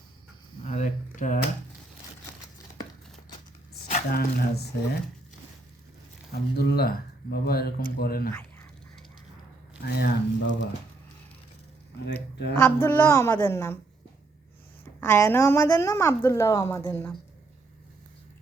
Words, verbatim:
আর একটা স্ট্যান্ড আছে। আব্দুল্লাহ বাবা এরকম করে না। আয়ান বাবা। আর একটা আব্দুল্লাহ আমাদের নাম, আয়ানও আমাদের নাম, আব্দুল্লাহও আমাদের নাম।